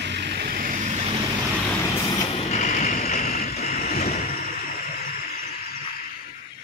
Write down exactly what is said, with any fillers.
(no speech)